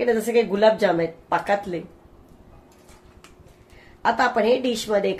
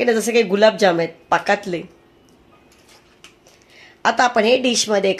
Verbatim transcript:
जसे काही गुलाबजाम आहेत पाकातले. आता आपण हे डिश मध्ये